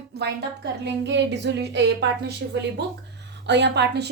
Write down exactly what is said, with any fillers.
wind up कर लेंगे dissolution partnership वाली बुक, और यहाँ पार्टनरशिप